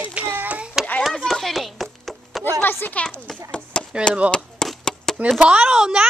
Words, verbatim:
I was kidding. Where's my sick cat? Give me the ball. Give me the bottle now!